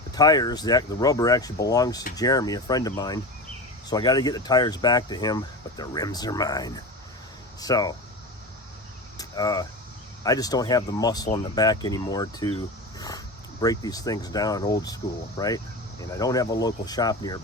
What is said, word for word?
The tires, the, the rubber actually belongs to Jeremy, a friend of mine. So I got to get the tires back to him, but the rims are mine. So uh, I just don't have the muscle in the back anymore to break these things down old school, right? And I don't have a local shop nearby.